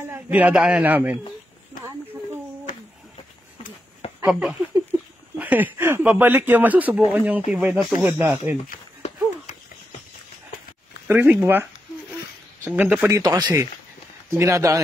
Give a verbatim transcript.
dinadaanan namin. Maano sa tuhod. Pab Pabalik yung masusubukan yung tibay na tuhod natin. Rinig mo ba? Ang ganda pa dito kasi dinadaanan